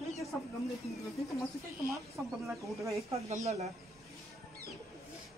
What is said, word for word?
के सब गमले ठीक रहते, तो मस्ती टमाटर सब गमला टूट गया, एक आध गमला ला।